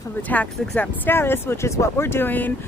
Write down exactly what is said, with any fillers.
of the tax exempt status, which is what we're doing